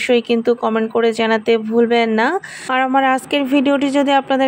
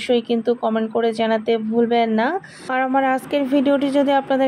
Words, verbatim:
অবশ্যই কিন্তু কমেন্ট করে জানাতে ভুলবেন না। আর আমার আজকের ভিডিওটি যদি আপনাদের